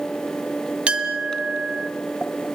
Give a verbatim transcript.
(no speech)